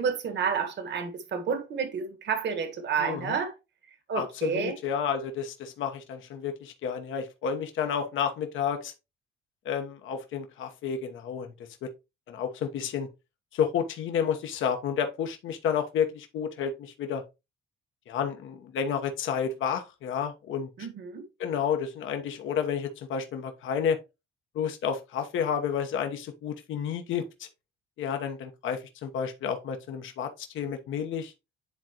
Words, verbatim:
Emotional auch schon ein bisschen verbunden mit diesem Kaffee-Ritual, Mhm. ne? Okay. Absolut, ja. Also, das das mache ich dann schon wirklich gerne. Ja, ich freue mich dann auch nachmittags, ähm, auf den Kaffee, genau. Und das wird dann auch so 'n bisschen zur Routine, muss ich sagen. Und der pusht mich dann auch wirklich gut, hält mich wieder, ja, 'n 'n längere Zeit wach, ja. Und Mhm. genau, das sind eigentlich oder wenn ich jetzt zum Beispiel mal keine Lust auf Kaffee habe, weil es eigentlich so gut wie nie gibt, ja, dann dann greife ich zum Beispiel auch mal zu 'nem Schwarztee mit Milch.